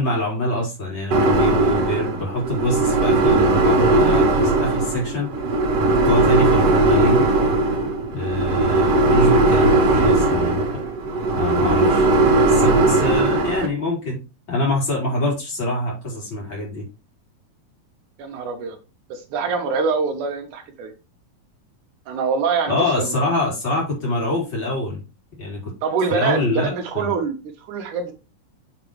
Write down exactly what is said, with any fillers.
مع العمال اصلا، يعني لما بي- بحط البوستس في اخر ال- في اخر السكشن بحطها تاني في العمالين. آه، مش بتكلم اصلا، ما اعرفش. بس بس آه، يعني ممكن انا ما حص- ما حضرتش الصراحه قصص من الحاجات دي. يا نهار ابيض، بس ده حاجه مرعبه قوي والله اللي انت حكيتها دي. انا والله يعني اه، بص ال... الصراحه الصراحه كنت مرعوب في الاول، يعني كنت طب في والبنات الاول البنات لا. بيدخلوا بيدخلوا الحاجات دي؟